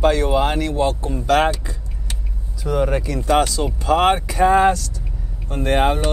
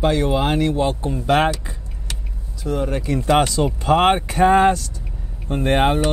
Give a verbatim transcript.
by Giovanni. Welcome back to the Requintazo podcast, donde hablo